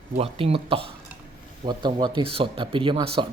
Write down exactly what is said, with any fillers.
Wortel mentah. Wortel-wortel sot tapi dia masak